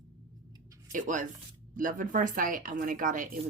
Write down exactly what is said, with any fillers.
it was love at first sight, and when I got it, it was